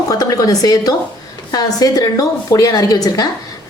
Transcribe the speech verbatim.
கொத்தமல்லி கொஞ்சம் சேர்த்தும் சேர்த்து ரெண்டும் பொடியாக நறுக்கி வச்சுருக்கேன்.